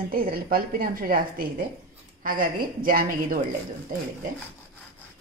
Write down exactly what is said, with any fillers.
ಅಂತ ಇದರಲ್ಲಿ ಪಲ್ಪಿನ ಅಂಶ ಜಾಸ್ತಿ ಇದೆ, ಹಾಗಾಗಿ ಜಾಮಿಗೆ ಇದು ಒಳ್ಳೆಯದು ಅಂತ ಹೇಳಿದ್ದೆ.